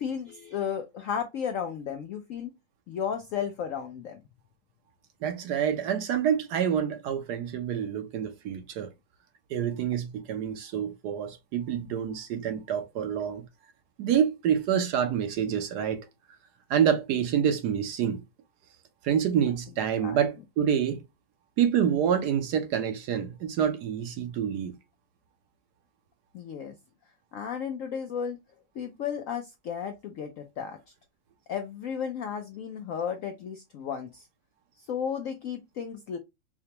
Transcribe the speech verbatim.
feels uh, happy around them. You feel yourself around them. That's right. And sometimes I wonder how friendship will look in the future. Everything is becoming so fast. People don't sit and talk for long. They prefer short messages, right? And the patient is missing. Friendship needs time, but today people want instant connection. It's not easy to leave. Yes. And in today's world, people are scared to get attached. Everyone has been hurt at least once. So they keep things light.